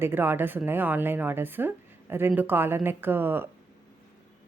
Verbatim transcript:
దగ్గర ఆర్డర్స్ ఉన్నాయి, online orders. రెండు కాలర్ నెక్